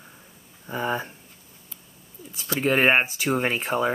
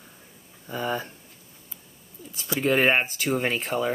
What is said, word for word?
Uh, it's pretty good. It adds two of any color.